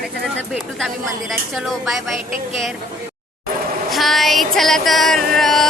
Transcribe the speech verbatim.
त्याच्यानंतर भेटूच आम्ही मंदिरात. चलो बाय बाय, टेक केअर. हाय, चला तर